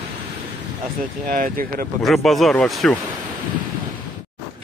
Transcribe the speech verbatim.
Уже базар вовсю.